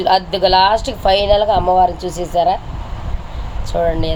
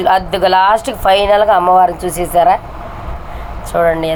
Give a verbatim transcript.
అద్దుగా లాస్ట్కి ఫైనల్గా అమ్మవారిని చూసేసారా చూడండి.